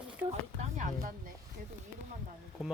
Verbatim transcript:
아직 땅이 안 닿네. 계속 위로만 닿는데.